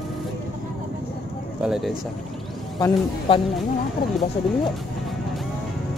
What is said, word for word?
Balai desa. Panen panen apa? Dibahas dulu yuk.